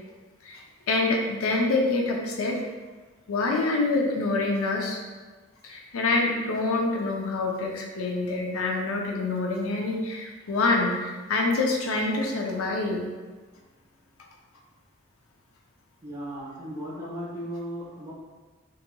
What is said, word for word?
And then they get upset. Why are you ignoring us? And I don't know how to explain that. I'm not ignoring anyone. I'm just trying to survive. Yeah, and what about you about